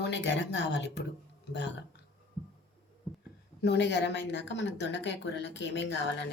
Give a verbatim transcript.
నూనె గరం కావాలి. ఇప్పుడు బాగా నూనె గరం అయినాక మనకు దొండకాయ కూరలకి ఏమేమి కావాలని